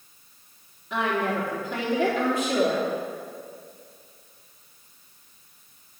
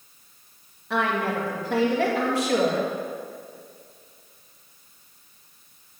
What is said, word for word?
I never complained of it, I'm sure.